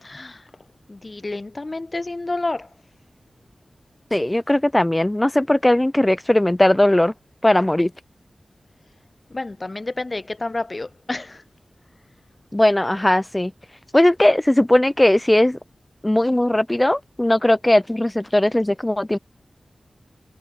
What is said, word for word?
Di lentamente sin dolor. Sí, yo creo que también. No sé por qué alguien querría experimentar dolor para morir. Bueno, también depende de qué tan rápido. Bueno, ajá, sí. Pues es que se supone que si es muy, muy rápido, no creo que a tus receptores les dé como tiempo.